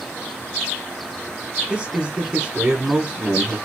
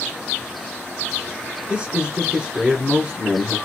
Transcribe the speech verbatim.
This is the dish where most men have